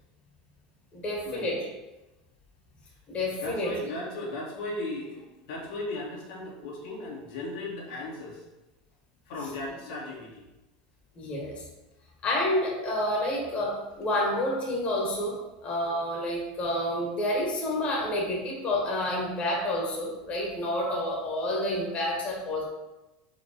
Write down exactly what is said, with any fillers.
Definitely. That's why Definitely. that's why that's why we that's why we understand the question and generate the answers from Chat ChatGPT. Yes. And uh, like uh, one more thing also, uh, like um, there is some uh, negative po- uh, impact also, right? Not all, all the impacts are positive.